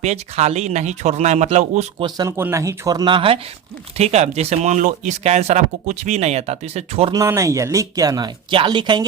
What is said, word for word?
Page खाली नहीं छोड़ना है, मतलब उस क्वेश्चन को नहीं छोड़ना है, ठीक है। जैसे मान लो इसका आंसर आपको कुछ भी नहीं आता तो इसे छोड़ना नहीं है, लिख के आना है। क्या लिखेंगे?